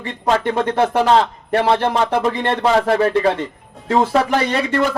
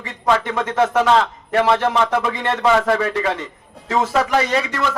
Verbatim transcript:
पाठिंबा देत असताना त्या माझ्या माता भगिनी आहेत बाळासाहेब या ठिकाणी दिवसातला एक दिवस